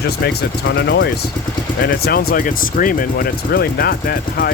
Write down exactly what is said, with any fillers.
just makes a ton of noise. And it sounds like it's screaming when it's really not that high